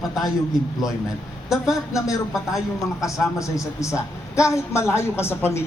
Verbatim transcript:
pa tayong employment. The fact na meron pa tayong mga kasama sa isa't isa, kahit malayo ka sa pamilya,